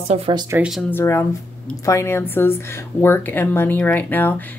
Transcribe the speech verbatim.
Also frustrations around finances, work, and money right now.